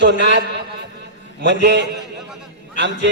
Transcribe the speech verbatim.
तो नाद म्हणजे आमचे